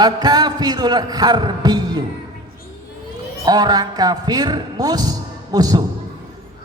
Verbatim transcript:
Kafirul harbiyu, orang kafir mus musuh.